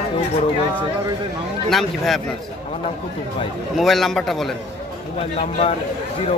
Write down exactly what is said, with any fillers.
নাম কি ভাই আপনার? আমার নাম কুতুব ভাই। মোবাইল নাম্বারটা বলেন। Mobile number zero